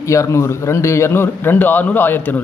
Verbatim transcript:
இரநூறு ரெண்டு இரநூறு ரெண்டு ஆறுநூறு ஆயிரத்தி இரநூறு